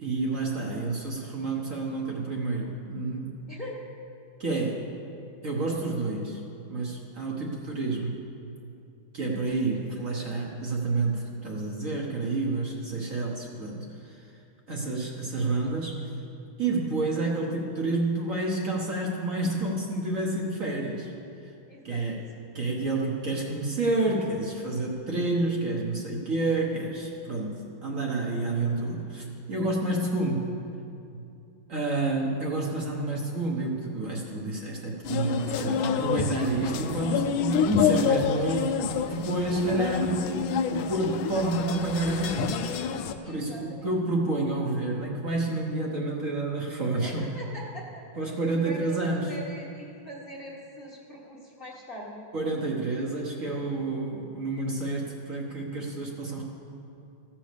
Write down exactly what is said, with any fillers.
E lá está, eles só se reformaram precisaram de não ter o primeiro. Hum, Que é, eu gosto dos dois, mas há o tipo de turismo que é para ir relaxar, exatamente o que estavas a dizer, Caraíbas, Seychelles, pronto, essas, essas bandas. E depois há aquele tipo de turismo que tu vais cansar-te mais de como se não tivesse ido de férias. Que Exato. é, que é aquele que queres conhecer, queres fazer treinos, queres não sei o quê, queres, pronto, andar aí à aventura. E eu gosto mais de segundo. Ah, eu gosto bastante mais de segundo, e o que tu, acho que tu disseste, é tipo, aproveitar isto e quando quando conhecer mais bom, depois, se calhar, o corpo pode acompanhar essa parte. Por isso, o que eu proponho ao governo é que baixem imediatamente a idade da reforma para os quarenta e três anos. E fazer esses percursos mais tarde. quarenta e três, acho que é o, o número certo para que, que as pessoas possam